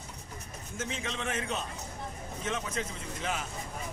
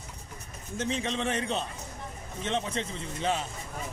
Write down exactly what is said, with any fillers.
இந்த மீன் கல் மாதிரி தான் இருக்கும். இங்கெல்லாம் பச்சை வச்சு வச்சுருக்கீங்களா?